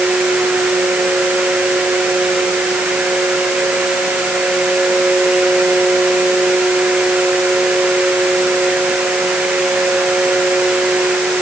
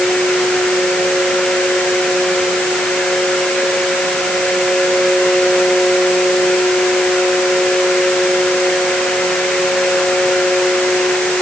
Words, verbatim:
(no speech)